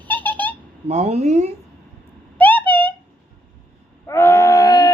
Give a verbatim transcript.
মামুনি